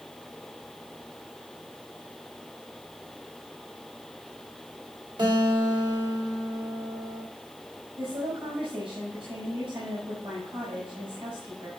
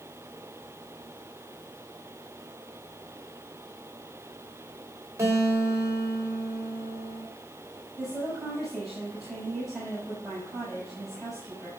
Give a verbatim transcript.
This little conversation between the lieutenant of Woodbine Cottage and his housekeeper